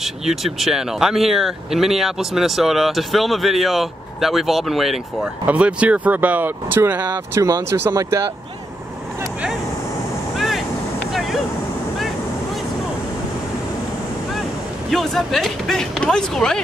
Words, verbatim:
YouTube channel. I'm here in Minneapolis, Minnesota to film a video that we've all been waiting for. I've lived here for about two and a half, two months or something like that. Is that Ben? Ben! Is that you? Ben, from high school. Ben! Yo, is that Ben? Ben, from high school, right?